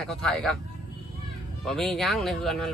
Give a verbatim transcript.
เขาไทยกันบ่มียังในเฮือน